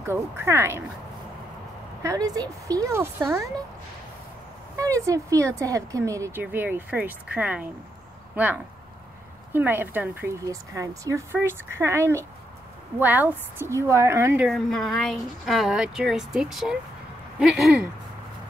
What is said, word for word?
Go crime. How does it feel, son? How does it feel to have committed your very first crime? Well, you might have done previous crimes. Your first crime whilst you are under my uh, jurisdiction?